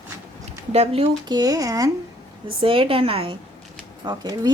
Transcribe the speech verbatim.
W, K and Z and I. Okay.